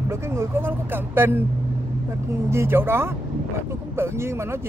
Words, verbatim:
được cái người có có cảm tình gì chỗ đó, mà tôi cũng tự nhiên mà nói chuyện